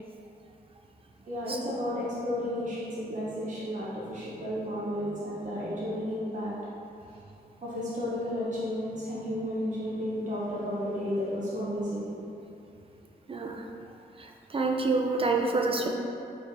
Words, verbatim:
Yeah, it's about exploring ancient civilization, artificial monoliths, and the enduring impact of historical achievements and human ingenuity without a holiday. That was so amazing. Yeah. Thank you. Thank you for this